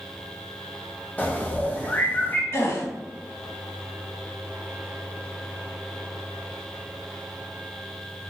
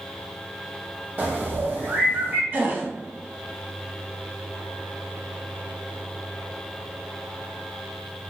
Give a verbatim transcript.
(no speech)